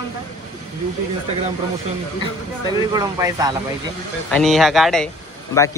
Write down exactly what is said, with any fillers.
YouTube Instagram promotion सगळीकडून पैसा आला पाहिजे. आणि ह्या गाड्या आहे बाकी